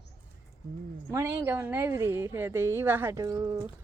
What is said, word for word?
મને કે નવરી છે તે ઈવા હાટું